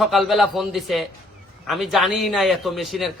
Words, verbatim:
সকালবেলা ফোন দিছে, আমি জানি না এত মেশিনের